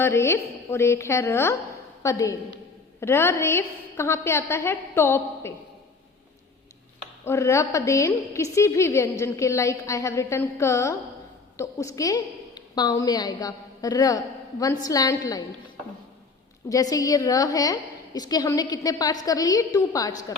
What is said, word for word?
रेफ और एक है र पदेल। र रेफ कहाँ पे आता है? टॉप पे। और र पदेल किसी भी व्यंजन के, लाइक आई हैव रिटन क, तो उसके पाँव में आएगा र, वन स्लैंट लाइन। जैसे ये र है, इसके हमने कितने पार्ट्स कर लिए? टू पार्ट्स कर